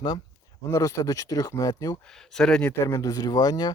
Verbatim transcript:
Вона росте до чотирьох метрів, середній термін дозрівання